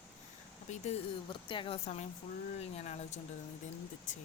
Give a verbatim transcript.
അപ്പോൾ ഇത് വൃത്തിയാക്കുന്ന സമയം ഫുൾ ഞാൻ ആലോചിച്ചുകൊണ്ടിരുന്നു ഇതെന്ത് ചെയ്യും.